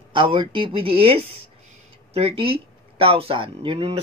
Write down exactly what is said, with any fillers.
Our T P D is thirty thousand. Yun yung